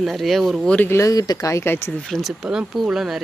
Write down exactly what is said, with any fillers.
நிறைய ஒரு ஒரு கிலோ கிட்ட காய் காய்ச்சிது ஃப்ரெண்ட்ஸ். இப்போ தான் பூவெலாம் நிறைய